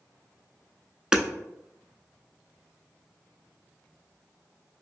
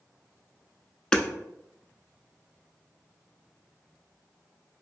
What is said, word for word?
(no speech)